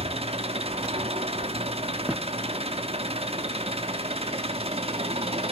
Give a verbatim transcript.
(no speech)